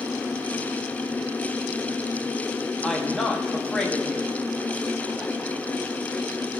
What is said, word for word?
I'm not afraid of you.